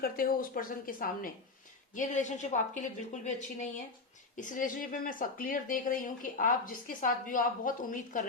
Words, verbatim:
करते हो उस पर्सन के सामने, ये रिलेशनशिप आपके लिए बिल्कुल भी अच्छी नहीं है। इस रिलेशनशिप में मैं क्लियर देख रही हूँ कि आप जिसके साथ भी हो आप बहुत उम्मीद कर रहे